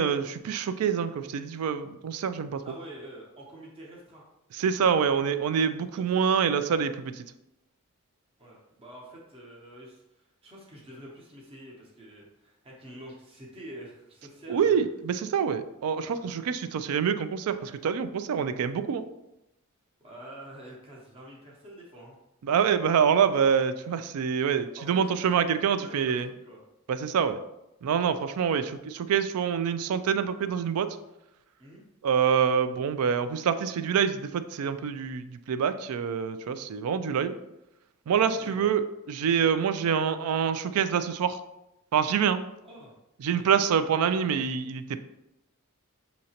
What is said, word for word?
euh, je suis plus choqué, hein, comme je t'ai dit, tu vois, concert, j'aime pas Ah trop. ouais, euh, en comité restreint. C'est ça, ouais, on est, on est beaucoup Ok. moins et la salle est plus petite. Ouais. Bah en fait, euh, je je pense que je devrais plus m'essayer parce que avec mon anxiété euh, sociale. Oui, mais c'est ça, ouais. Oh, je pense qu'en showcase, tu t'en tirerais mieux qu'en concert, parce que t'as vu, en concert, on est quand même beaucoup, hein. Euh, quinze vingt mille personnes des fois, hein. Bah ouais, bah alors là, bah, tu vois, c'est, ouais, tu En demandes ton fait, chemin à quelqu'un, tu tout est fais, possible quoi. bah c'est ça, ouais. Non, non, franchement, ouais, show- showcase, tu vois, on est une centaine à peu près dans une boîte. Hmm. Euh, bon, bah, en plus, l'artiste fait du live, des fois, c'est un peu du, du playback, euh, tu vois, c'est vraiment du live. Moi, là, si tu Ok. veux, j'ai, euh, moi, j'ai un, un showcase là ce soir. Enfin, j'y vais, hein. Oh, J'ai une place euh, pour un ami, mais il, il était